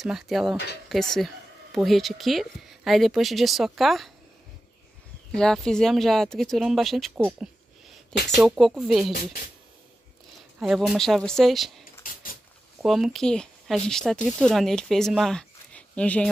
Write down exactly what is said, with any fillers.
Esse martelo com esse porrete aqui. Aí depois de socar, já fizemos, já trituramos bastante coco. Tem que ser o coco verde. Aí eu vou mostrar a vocês como que a gente está triturando. Ele fez uma engenhoca.